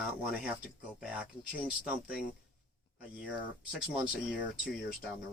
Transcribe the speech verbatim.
not want to have to go back and change something a year, six months, a year, two years down the road.